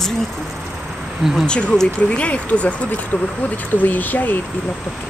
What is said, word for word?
дзвінку. Угу. От черговий провіряє, хто заходить, хто виходить, хто виїжджає і навпаки.